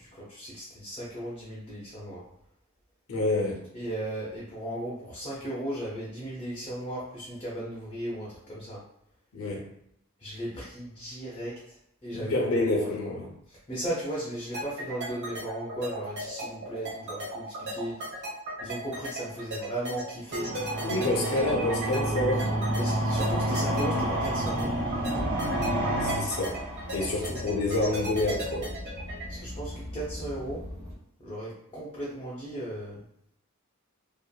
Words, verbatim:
je crois que c'était cinq euros dix mille D X un noir. Ouais. Et, euh, et pour en gros, pour cinq euros, j'avais dix mille D X un noir plus une cabane d'ouvrier ou un truc comme ça. Ouais. Je l'ai pris direct. Et j'avais bénéf, mais ça, tu vois, je ne l'ai pas fait dans le dos de mes parents ou quoi. Je leur ai dit s'il vous plaît, je leur ai tout expliqué. Ils ont compris que ça me faisait vraiment kiffer. Et dans ce cas-là, dans ce cas-là, ça va. Mais surtout que c'était cinq euros, c'était pas très simple. C'est ça. Et surtout pour des armes de merde, quoi. Parce que je pense que quatre cents euros, j'aurais complètement dit. Euh...